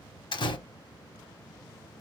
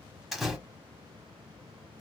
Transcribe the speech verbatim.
(no speech)